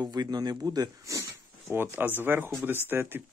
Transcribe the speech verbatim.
видно не буде. От, а зверху буде стояти